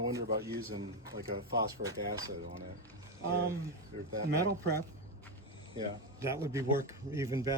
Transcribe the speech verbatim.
I wonder about using like a phosphoric acid on it. Um, or, or that metal prep. Yeah. That would be work even better.